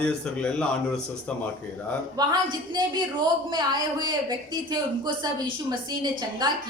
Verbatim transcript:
ஆண்டவர் சுஸ்தமாக்குகிறார். वहां जितने भी रोग में आए हुए व्यक्ति थे उनको सब यीशु मसीह ने चंगा किया.